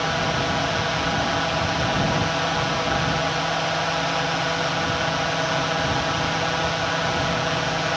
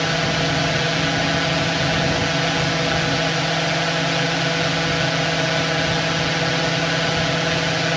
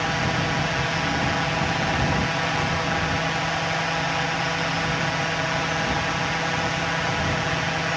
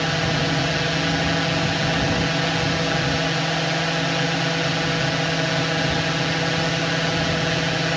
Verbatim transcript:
(no speech)